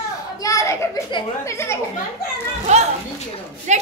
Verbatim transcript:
यार फिर से फिर से